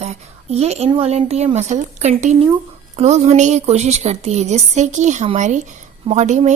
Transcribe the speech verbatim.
सकता है। ये इनवॉलंटरी मसल कंटिन्यू क्लोज होने की कोशिश करती है, जिससे कि हमारी बॉडी में